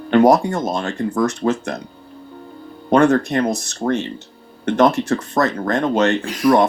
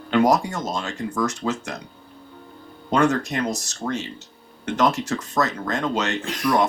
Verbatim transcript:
and walking along I conversed with them. One of their camels screamed. The donkey took fright and ran away and threw off